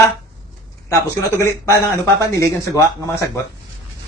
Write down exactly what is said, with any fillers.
Tapos kung natugali pa ng ano pa paniligan sa gawa ng mga sagbot.